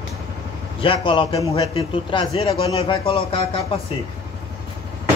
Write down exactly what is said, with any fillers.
Já colocamos o retentor traseiro, agora nós vamos colocar a capa seca.